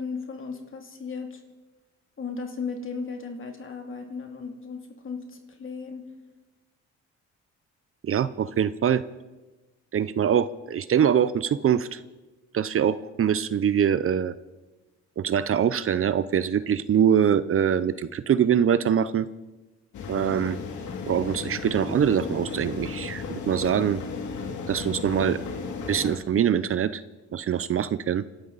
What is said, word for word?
von uns passiert und dass wir mit dem Geld dann weiterarbeiten an unseren Zukunftsplänen. Ja, auf jeden Fall. Denke ich mal auch. Ich denke mal aber auch in Zukunft, dass wir auch gucken müssen, wie wir äh, uns weiter aufstellen, ne? Ob wir jetzt wirklich nur äh, mit dem Kryptogewinn weitermachen ähm, oder ob wir uns später noch andere Sachen ausdenken. Ich würde mal sagen, dass wir uns nochmal ein bisschen informieren im Internet, was wir noch so machen können.